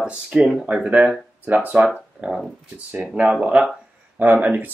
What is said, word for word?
the skin over there to that side. Um, you can see it now like that, um, and you can